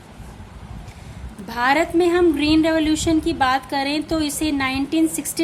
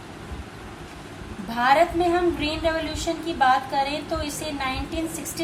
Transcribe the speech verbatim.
भारत में हम green revolution की बात करें तो इसे नाइनटीन सिक्सटी